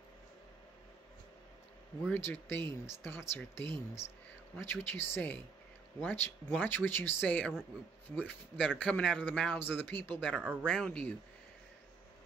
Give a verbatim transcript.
Words are things. Thoughts are things. Watch what you say. Watch, watch what you say that are coming out of the mouths of the people that are around you.